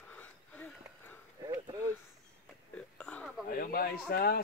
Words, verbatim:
Ayo Mbak Aisyah.